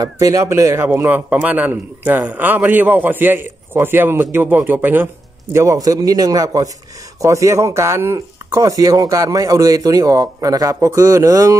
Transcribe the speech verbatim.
ไปแล้วไปเลยครับผมเนาะประมาณนั้นอ่าอ้าวมาที่ว่าขอเสียขอเสียมึงจะบอกจบไปเหรอเดี๋ยวบอกเสริมนิดนึงครับขอขอเสียของการข้อเสียของการไม่เอาเลยตัวนี้ออกนะครับก็คือหนึ่ง